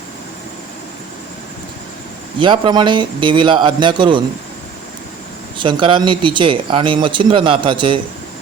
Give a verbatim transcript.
याप्रमाणे देवीला आज्ञा करून शंकरांनी तिचे आणि मच्छिंद्रनाथाचे